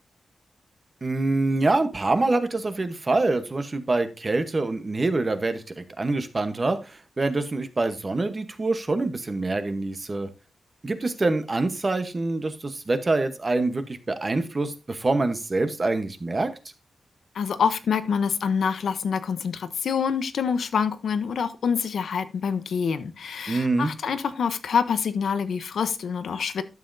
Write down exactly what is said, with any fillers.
Hm, ja, ein paar Mal habe ich das auf jeden Fall. Zum Beispiel bei Kälte und Nebel, da werde ich direkt angespannter, währenddessen ich bei Sonne die Tour schon ein bisschen mehr genieße. Gibt es denn Anzeichen, dass das Wetter jetzt einen wirklich beeinflusst, bevor man es selbst eigentlich merkt? Also oft merkt man es an nachlassender Konzentration, Stimmungsschwankungen oder auch Unsicherheiten beim Gehen. Mhm. Achte einfach mal auf Körpersignale wie Frösteln oder auch Schwitzen.